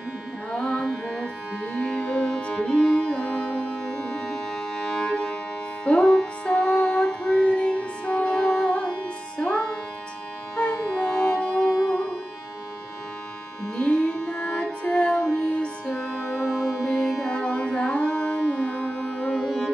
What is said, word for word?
on the fields below. Folks are crooning songs soft and low. Need not tell me so, because I